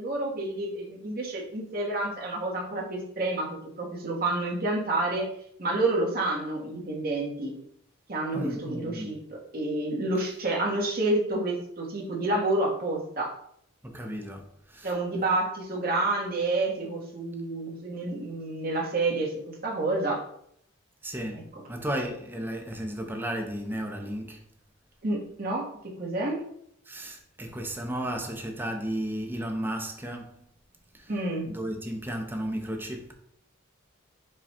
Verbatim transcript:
loro che lì invece in Severance è una cosa ancora più estrema perché proprio se lo fanno impiantare, ma loro lo sanno i dipendenti che hanno questo microchip e lo, cioè, hanno scelto questo tipo di lavoro apposta. Ho capito. C'è un dibattito grande, etico su, su, nel, nella serie su questa cosa. Sì, ecco. Ma tu hai, hai sentito parlare di Neuralink? No, che cos'è? È questa nuova società di Elon Musk mm. dove ti impiantano un microchip